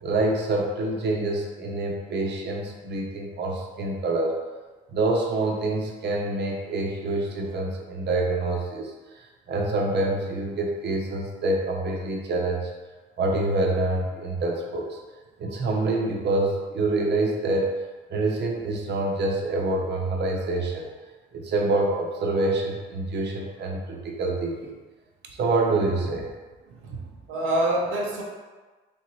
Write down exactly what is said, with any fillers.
like subtle changes in a patient's breathing or skin color. Those small things can make a huge difference in diagnosis, and sometimes you get cases that completely challenge what you have learned in textbooks. It's humbling because you realize that medicine is not just about memorization, it's about observation, intuition, and critical thinking. So, what do you say? Uh, that's